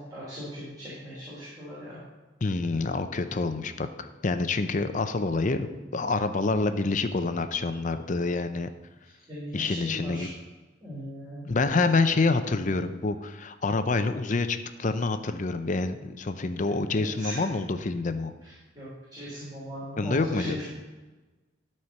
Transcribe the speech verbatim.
aksiyon film çekmeye çalışıyorlar ya. Hmm, o kötü olmuş bak. Yani çünkü asıl olayı arabalarla birleşik olan aksiyonlardı yani Yani işin şey içine. var. Ee, Ben hemen şeyi hatırlıyorum. Bu arabayla uzaya çıktıklarını hatırlıyorum. Bir en son filmde o Jason Momoa'nın olduğu filmde mi o? yok, Jason Momoa'nın Bunda yok olmadığı muydu? film.